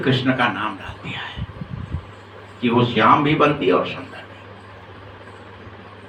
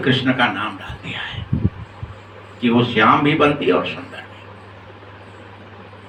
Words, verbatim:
कृष्ण का नाम डाल दिया है कि वो श्याम भी बनती है और सुंदर।